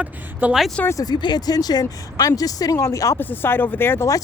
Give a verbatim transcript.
The light source, if you pay attention, I'm just sitting on the opposite side over there. The light